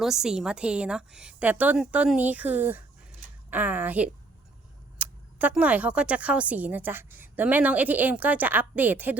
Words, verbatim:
รถสีมาเทเนาะแต่ต้นต้นนี้คืออ่าเห็ดสักหน่อยเขาก็จะเข้าสีนะจ๊ะเดี๋ยวแม่น้อง เอ ที เอ็ม ก็จะอัปเดตให้ดู